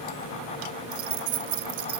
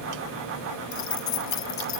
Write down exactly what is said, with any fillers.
(no speech)